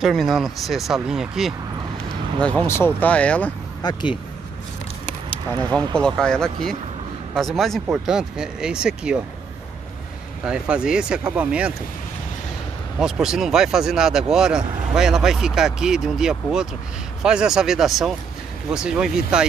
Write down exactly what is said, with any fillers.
Terminando essa linha aqui, nós vamos soltar ela aqui, tá? Nós vamos colocar ela aqui, mas o mais importante é esse aqui, ó, tá? É fazer esse acabamento. Vamos supor, se não vai fazer nada agora, vai, ela vai ficar aqui de um dia para o outro, faz essa vedação, que vocês vão evitar